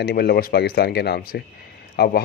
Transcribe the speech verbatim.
Animal lovers Pakistan के नाम से। आप